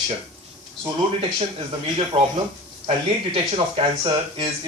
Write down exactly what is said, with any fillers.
So low detection is the major problem, and late detection of cancer is